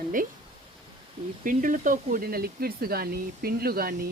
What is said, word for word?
అండి ఈ పిండులతో కూడిన లిక్విడ్స్ కానీ పిండ్లు కానీ